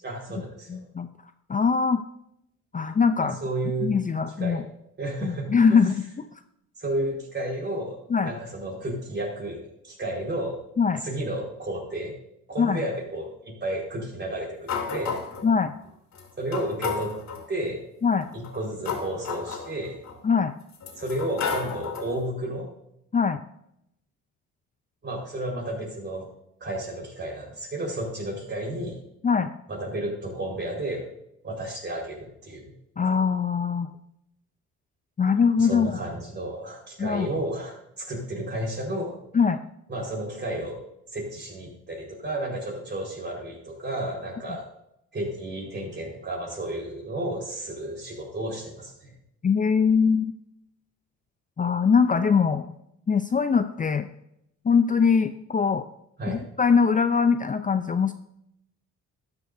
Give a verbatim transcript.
あ、そうなんですよ。なんかああ、あ、なんで、か、そういうイメージが、機会、もう、そういう機械を、はい、なんかそのクッキー焼く機械のはい、次の工程、コンベはい、アでこういっぱいクッキー流れてくるので、はい、それを受け取って、はい、いっこずつ包装して、はい、それを今度大袋、はい、まあそれはまた別の会社の機械なんですけど、そっちの機械にはい。またベルトコンベアで渡してあげるっていう、ああ、なるほど。そんな感じの機械はを作ってる会社の、い、はい、まあその機械を設置しに行ったりとか、なんかちょっと調子悪いとか、なんか定期点検とか、まあそういうのをする仕事をしてますね。ええ、ああ、なんかでも、ね、そういうのって、本当に、こう、業はい。界の裏側みたいな感じで面白